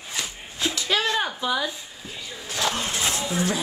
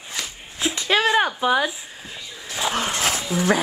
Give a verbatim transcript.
Give it up, bud.